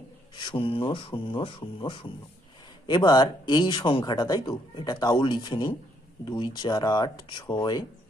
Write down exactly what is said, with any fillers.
শূন্য শূন্য শূন্য শূন্য। এবার এই সংখ্যাটা, তাই তো, এটা তাও লিখে নিই, দুই চার আট ছয়